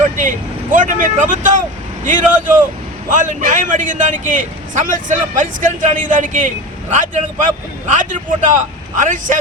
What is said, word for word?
కూటమి ప్రభుత్వం ఈరోజు వాళ్ళు న్యాయం అడిగిన దానికి సమస్యలను పరిష్కరించడానికి దానికి రాత్రి రాత్రిపూట అరెస్ట్